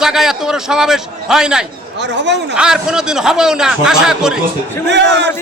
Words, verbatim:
জায়গায় এত বড় সমাবেশ হয় নাই আর কোনোদিন হবেও না আশা করি।